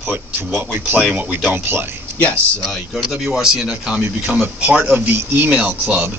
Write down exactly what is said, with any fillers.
put to what we play and what we don't play. Yes, uh, you go to W R C N dot com, you become a part of the email club,